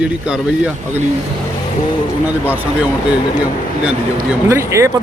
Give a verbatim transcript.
ਜਿਹੜੀ ਕਾਰਵਾਈ ਆ ਅਗਲੀ ਉਹ ਉਹਨਾਂ ਦੇ ਵਾਰਸਾਂ ਦੇ ਆਉਣ ਤੇ ਜਿਹੜੀ ਲਿਆਂਦੀ ਜਾਊਗੀ।